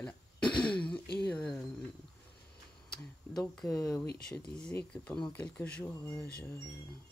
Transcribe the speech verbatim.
Voilà. Et euh, donc, euh, oui, je disais que pendant quelques jours, euh, je...